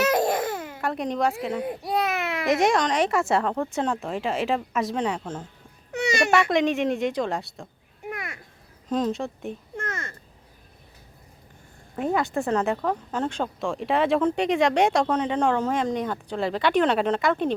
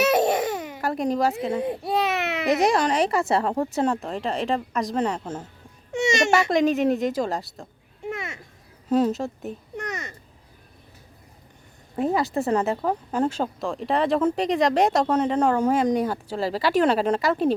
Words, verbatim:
কালকে নিব, আজকে না। এই যে এই কাঁচা হচ্ছে না তো, এটা এটা আসবে না এখনো, এটা পাকলে নিজে নিজেই চলে আসতো। হুম সত্যি এই আসতেছে না, দেখো অনেক শক্ত। এটা যখন পেকে যাবে তখন এটা নরম হয়ে এমনি হাতে চলে আসবে। কাটিও না কাটিও না, কালকে নিব।